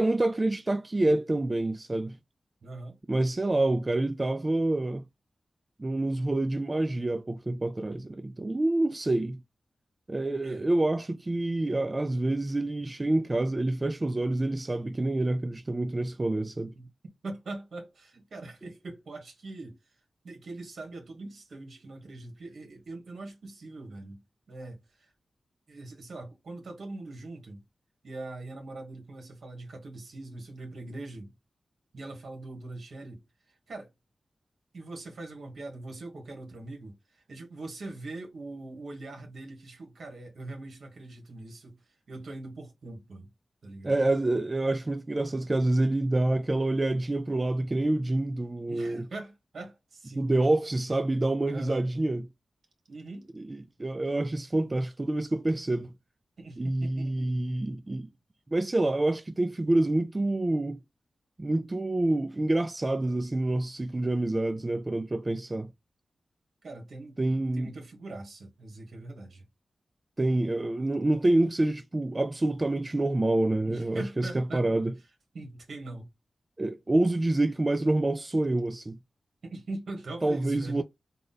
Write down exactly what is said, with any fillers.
muito acreditar que é também, sabe? Aham. Mas sei lá, o cara ele tava num- nos rolês de magia há pouco tempo atrás, né? Então, não sei. É, É. eu acho que a- às vezes ele chega em casa, ele fecha os olhos, ele sabe que nem ele acredita muito nesse rolê, sabe? Cara, eu acho que, que ele sabe a todo instante que não acredita. Porque eu, eu eu não acho possível, velho. É, é, sei lá, quando tá todo mundo junto e a, e a namorada dele começa a falar de catolicismo e sobre ir pra igreja, e ela fala do, do Lachelle, cara, e você faz alguma piada, você ou qualquer outro amigo, é tipo, você vê o, o olhar dele que, tipo, cara, é, eu realmente não acredito nisso, eu tô indo por culpa, tá ligado? É, eu acho muito engraçado que às vezes ele dá aquela olhadinha pro lado que nem o Jim do, do Sim. The Office, sabe? E dá uma Aham. risadinha. Uhum. E eu, eu acho isso fantástico toda vez que eu percebo. E, e- mas sei lá, eu acho que tem figuras muito muito engraçadas assim no nosso ciclo de amizades, né? Parando pra pensar. Cara, tem, tem Tem muita figuraça, a dizer que é verdade. tem eu- não, não tem um que seja tipo absolutamente normal, né? Eu acho que essa que é a parada. Não tem, não. É, ouso dizer que o mais normal sou eu, assim. Talvez, Talvez velho.